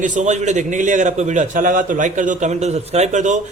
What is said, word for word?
Thank you so much video देखने के लिए। अगर आपको वीडियो अच्छा लगा तो लाइक कर दो, कमेंट कर दो, सब्सक्राइब कर दो।